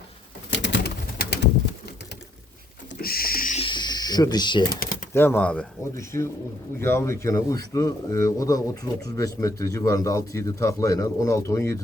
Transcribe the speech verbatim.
Şu dişi. Değil mi abi? O dişi yavruyken uçtu. Ee, o da otuz otuz beş metre civarında altı yedi taklayla on altı on yedi